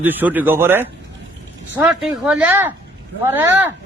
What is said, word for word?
যদি সঠিক পরে সঠিক হলে পরে